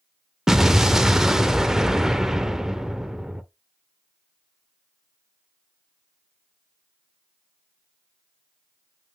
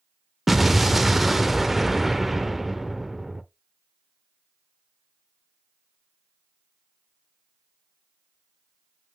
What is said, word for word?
(no speech)